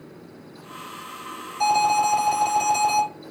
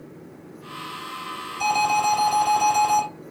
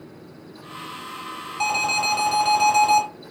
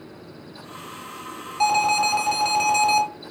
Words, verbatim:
(no speech)